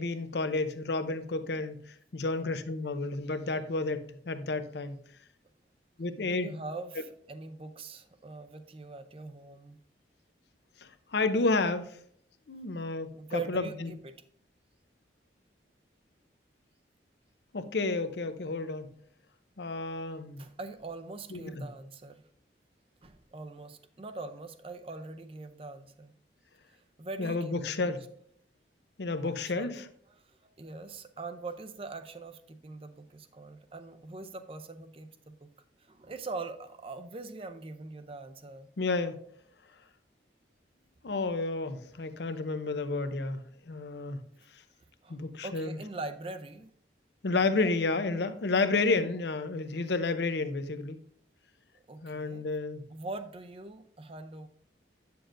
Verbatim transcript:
be in college, Robin Cook and John Grisham novels, but that was it at that time. With Do you age, have any books uh, with you at your home? I do have a Where couple do of you keep them. it? Okay, okay, okay, hold on. Um, I almost gave the answer. Almost. Not almost. I already gave the answer. Where do you have you a keep the bookshelf books? in a Bookshelf? bookshelf. Yes. And what is the action of keeping the book is called? And who is the person who keeps the book? It's all. Obviously, I'm giving you the answer. Yeah, yeah. Oh, oh, I can't remember the word. Yeah, uh, Okay. bookshelf. In library, Library. Yeah, in li- librarian. Yeah, he's a librarian basically. And okay. uh, What do you hand over?